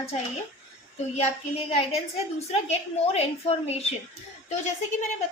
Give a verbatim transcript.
चाहिए। तो ये आपके लिए गाइडेंस है। दूसरा, गेट मोर इन्फॉर्मेशन। तो जैसे कि मैंने